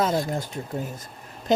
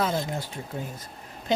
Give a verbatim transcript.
A lot of mystery queens.